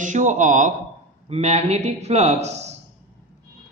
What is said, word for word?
ratio of magnetic flux